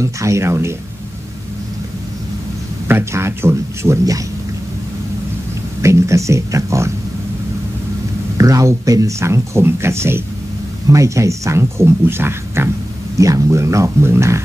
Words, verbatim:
เมืองไทยเราเนี่ยประชาชนส่วนใหญ่เป็นเกษตรกรเราเป็นสังคมเกษตรไม่ใช่สังคมอุตสาหกรรมอย่างเมืองนอกเมืองนา